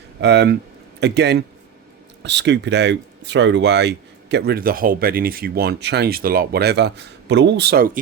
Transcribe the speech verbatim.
Um, again, scoop it out, throw it away, get rid of the whole bedding if you want, change the lot, whatever. But also,